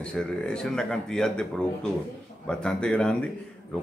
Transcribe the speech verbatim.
Es una cantidad de productos bastante grande.